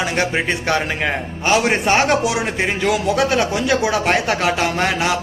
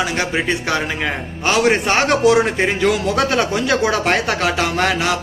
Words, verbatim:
பிரிட்டிஷ்காரனுங்க. அவரு சாக போறன்னு தெரிஞ்சும் முகத்துல கொஞ்சம் கூட பயத்தை காட்டாம நான்